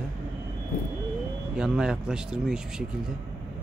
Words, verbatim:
Yanına yaklaştırmıyor hiçbir şekilde.